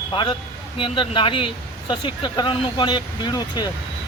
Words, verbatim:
ભારતની અંદર નારી સશક્તિકરણનું પણ એક બીડું છે